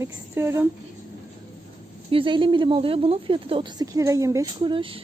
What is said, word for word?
istiyorum. yüz elli milim oluyor. Bunun fiyatı da otuz iki lira yirmi beş kuruş.